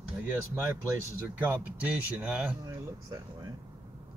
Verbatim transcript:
I guess my place is their competition, huh? Well, it looks that way.